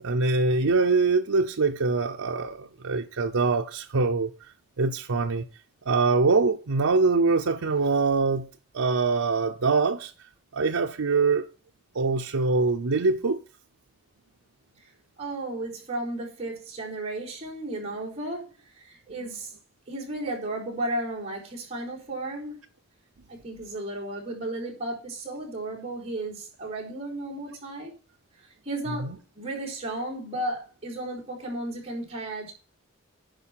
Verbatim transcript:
and uh, yeah, it looks like a, a like a dog, so it's funny. Uh, well, now that we're talking about uh, dogs, I have here also Lilliput. Oh, it's from the fifth generation, Unova. Is he's really adorable, but I don't like his final form. I think he's a little ugly, but Lillipup is so adorable. He is a regular normal type. He's not Mhm. really strong, but is one of the Pokemons you can catch